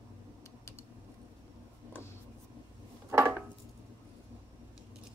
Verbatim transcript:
(no speech)